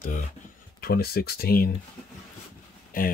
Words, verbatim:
the twenty sixteen